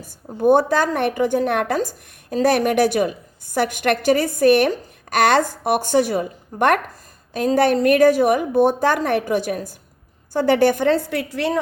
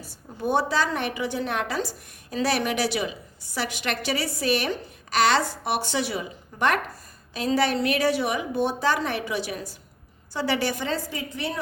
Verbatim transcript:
Both are nitrogen atoms in the imidazole. Such structure is same as oxazole, but in the imidazole both are nitrogens. So the difference between